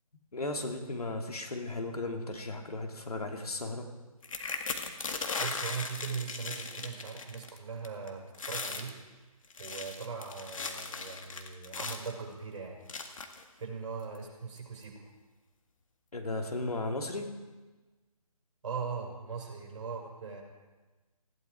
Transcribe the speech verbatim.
ليه يا صديقي ما فيش فيلم حلو كده من ترشيحك الواحد يتفرج عليه في السهرة؟ بص، هو انا في فيلم لسه نازل كده، مش عارف الناس كلها بتتفرج عليه. وطلع يعني عمل ضجة كبيرة يعني. فيلم اللي هو اسمه سيكو سيكو. ايه ده فيلم مصري؟ اه اه مصري اللي هو